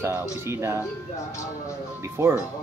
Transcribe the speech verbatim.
sa opisina before